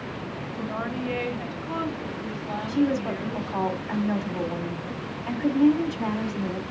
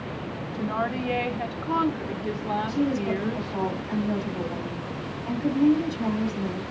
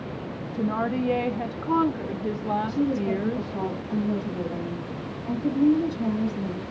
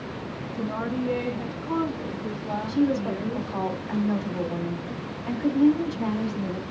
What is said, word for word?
Thénardier had conquered his last fears. She was what people call a notable woman, and could name the Tranter's limit